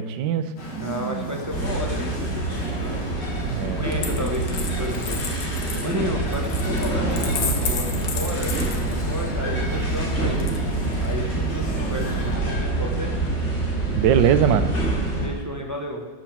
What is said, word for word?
Tinhas. Não, acho que vai ser uma hora ali. quarenta talvez. Olha aí, ó, vai ser uma hora. Fora, fora, aí vai ser. Beleza, mano.